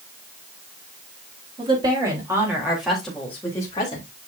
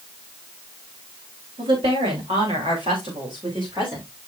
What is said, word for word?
Will the Baron honor our festivals with his present?